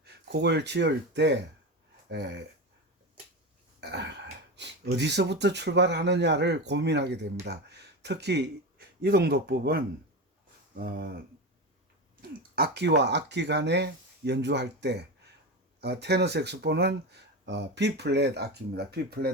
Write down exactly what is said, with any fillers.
그걸 지을 때 에, 아, 어디서부터 출발하느냐를 고민하게 됩니다. 특히 이동도법은 어, 악기와 악기 간에 연주할 때 어, 테너 색소폰은 어, B 플랫 악기입니다. B 플랫